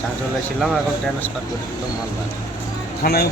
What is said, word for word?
চলে এসেছিলাম, এখন ট্রান্সফার করে দিল মালদা থানায়।